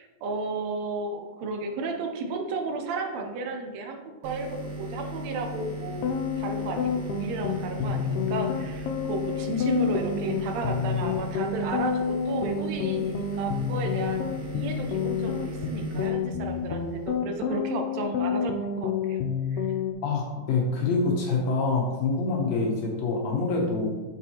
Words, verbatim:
어 그러게. 그래도 기본적으로 사람 관계라는 게 학국과 일본 뭐 학국이라고 뭐 다른 거 아니고 독일이라고 다른 거 아니니까 그거 뭐 진심으로 이렇게 다가갔다면 아마 다들 알아주고 또 외국인이니까 그거에 대한 이해도 기본적으로 있으니까요, 현지 사람들한테도. 그래서 그렇게 걱정 안 하셔도 될 것 같아요. 아, 네. 그리고 제가 궁금한 게 이제 또 아무래도